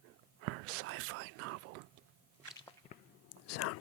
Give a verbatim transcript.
or sci-fi novel. Sound